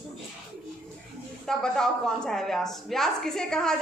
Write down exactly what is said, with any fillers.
तब बताओ कौन सा है व्यास? व्यास किसे कहा